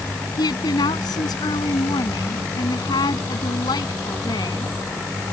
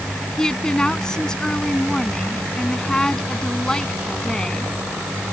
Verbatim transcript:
He had been out since early morning, and had a delightful day.